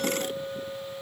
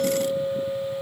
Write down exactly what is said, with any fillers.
(no speech)